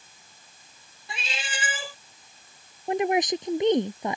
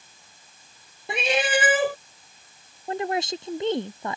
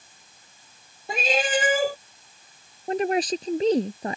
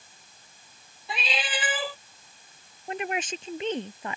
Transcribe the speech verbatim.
Wonder where she can be, thought